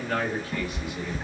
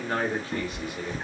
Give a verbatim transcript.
In either case is it